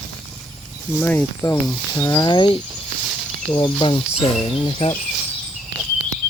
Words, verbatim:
ไม่ต้องใช้ตัวบังแสงนะครับ